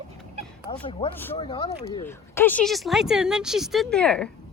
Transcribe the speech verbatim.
I was like, what is going on over here? Because she just liked it and then she stood there.